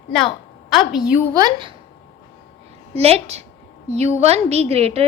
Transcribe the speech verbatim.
Now अब you one, let you one be greater